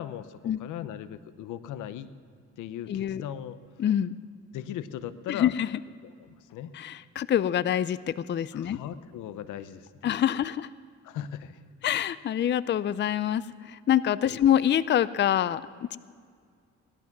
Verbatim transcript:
もうそこうん。からなるべく動かないっていう決いう、断をうん。できる人だったらいいと思いますね。覚悟が大事ってことですね。覚悟が大事ですね。はい。ありがとうございます。なんかいえ。私も家買うか、ち